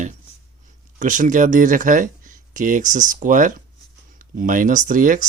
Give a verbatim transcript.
question क्या दे रखा है कि x square minus three x